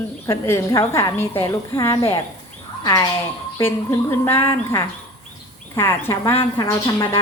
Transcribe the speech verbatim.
คนอื่นเขาค่ะมีแต่ลูกค้าแบบไอเป็นพื้นพื้นบ้านค่ะค่ะชาวบ้านเราธรรมดา